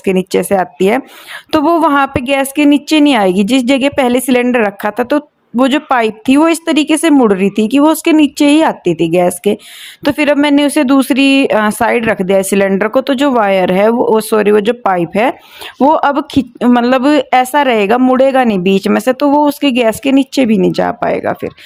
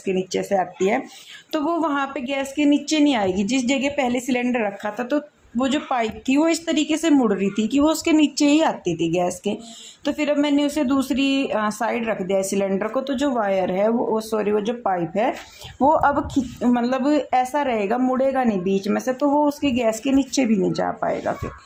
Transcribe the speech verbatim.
के नीचे से आती है, तो वो वहाँ पे गैस के नीचे नहीं आएगी। जिस जगह पहले सिलेंडर रखा था तो वो जो पाइप थी वो इस तरीके से मुड़ रही थी कि वो उसके नीचे ही आती थी गैस के। तो फिर अब मैंने उसे दूसरी साइड रख दिया सिलेंडर को, तो जो वायर है वो सॉरी वो जो पाइप है वो अब खिंच मतलब ऐसा रहेगा, मुड़ेगा नहीं बीच में से, तो वो उसके गैस के नीचे भी नहीं जा पाएगा फिर।